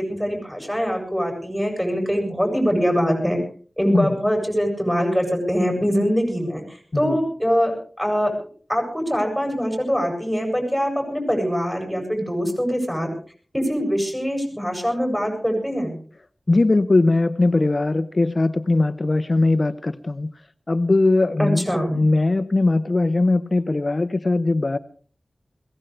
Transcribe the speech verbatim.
इतनी सारी भाषाएँ आपको आती हैं, कहीं न कहीं बहुत ही बढ़िया बात है। इनको आप हुँ। बहुत अच्छे से इस्तेमाल कर सकते हैं अपनी ज़िंदगी में। तो जी। अ अ, आपको चार पाँच भाषा तो आती हैं, पर क्या आप अपने परिवार या फिर दोस्तों के साथ किसी विशेष भाषा में बात करते हैं? जी, बिल्कुल, मैं अपने परिवार के साथ अपनी मातृभाषा में ही बात करता हूँ। अब अच्छा। मैं मैं अपने मातृभाषा में अपने परिवार के साथ जब बात